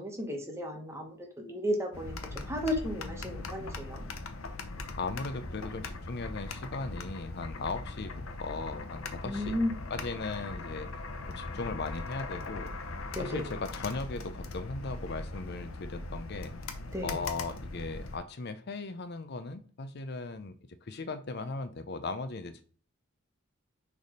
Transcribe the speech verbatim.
정해진 게 있으세요? 아니면 아무래도 일이다 보니까 좀 하루 종일 하시는 편이세요? 아무래도 그래도 좀 집중해야 되는 시간이 한 아홉 시부터 한 다섯 음. 시까지는 이제 좀 집중을 많이 해야 되고, 사실 네네. 제가 저녁에도 가끔 한다고 말씀을 드렸던 게, 네. 어, 이게 아침에 회의하는 거는 사실은 이제 그 시간대만 하면 되고, 나머지 이제